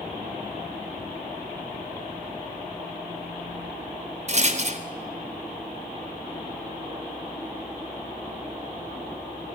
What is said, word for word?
(no speech)